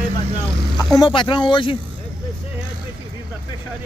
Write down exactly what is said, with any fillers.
E aí, patrão? O meu patrão hoje... É dezesseis reais peixe vivo da peixaria.